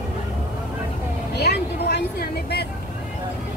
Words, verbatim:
Ayan, turuan niyo si Nanay Beth.